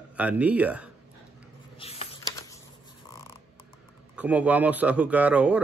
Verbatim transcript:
Ania. ¿Cómo vamos a jugar ahora?